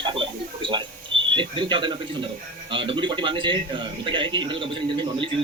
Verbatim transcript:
आपको बताऊंगी। Okay so W D forty मारने से होता क्या है कि इंटरनल कंबशन इंजन में नॉर्मली